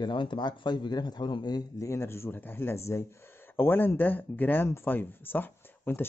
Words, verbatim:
يعني لو انت معاك خمسة جرام هتحولهم ايه لانرجي جول، هتحلها ازاي؟ اولا ده جرام خمسة صح، وانت